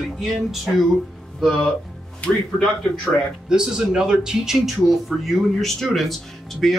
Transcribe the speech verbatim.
into the reproductive tract. This is another teaching tool for you and your students to be able